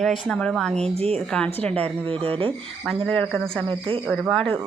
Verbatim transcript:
പ്രാവശ്യം നമ്മൾ മാങ്ങയിഞ്ചി കാണിച്ചിട്ടുണ്ടായിരുന്നു വീഡിയോയിൽ. മഞ്ഞൾ കിടക്കുന്ന സമയത്ത് ഒരുപാട്